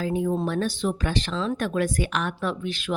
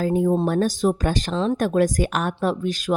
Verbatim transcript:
ನೀವು ಮನಸ್ಸು ಪ್ರಶಾಂತಗೊಳಿಸಿ ಆತ್ಮವಿಶ್ವಾಸ